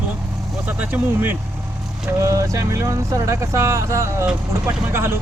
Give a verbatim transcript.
व स्वतःचे मुवमेंट शॅमिलियन सरडा कसा असा पुढे पाठीमागे हलवतो